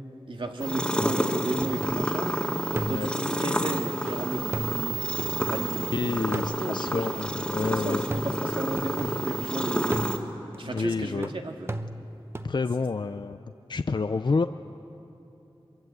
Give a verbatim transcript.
il va rejoindre les copains de Demo et tout machin. Donc il se fait, genre en mode. Et il se transforme. Enfin, tu vois ce que je veux dire un peu. Après, bon, euh, je vais pas leur en vouloir.